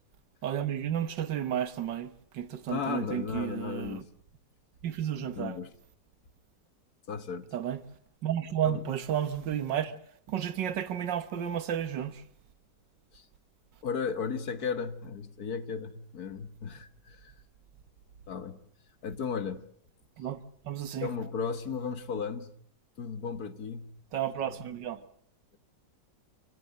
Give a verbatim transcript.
Olha, amigo, eu não me chatei mais também, porque entretanto também Nada, tenho que ir, nada, nada eh, disso. ir fazer o Não jantar. gosto. Está certo. Está bem? Vamos falando depois, falamos um bocadinho mais. Com jeitinho até combinámos para ver uma série juntos. Ora, ora, isso é que era. Isto aí é que era. Mesmo. Está bem. Então, olha, Pronto, vamos até assim. uma próxima, vamos falando. Tudo bom para ti. Até uma próxima, Miguel.